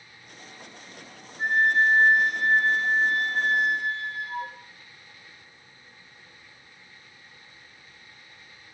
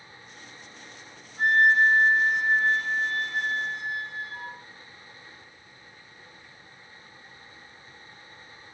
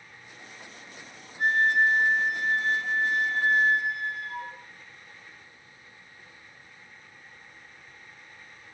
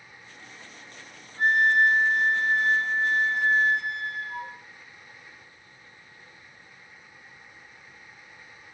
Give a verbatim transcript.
(no speech)